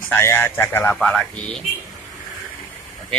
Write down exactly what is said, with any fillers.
Saya jaga lapak lagi. Oke,